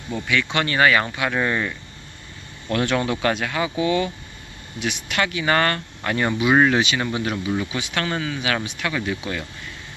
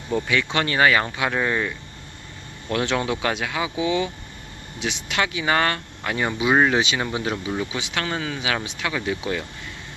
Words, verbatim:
뭐 베이컨이나 양파를 어느 정도까지 하고 이제 스탁이나 아니면 물 넣으시는 분들은 물 넣고 스탁 넣는 사람은 스탁을 넣을 거예요.